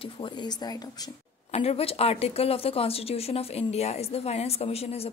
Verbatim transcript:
fifty-four A is the right option. Under which article of the Constitution of India is the Finance Commission is